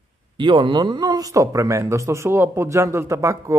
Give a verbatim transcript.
Io non, non sto premendo, sto solo appoggiando il tabacco